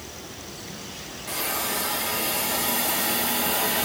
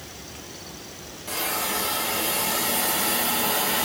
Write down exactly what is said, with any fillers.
(no speech)